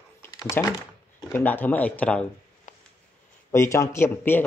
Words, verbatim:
chẳng chúng đã thấy mấy ở trời bây trong kia một phía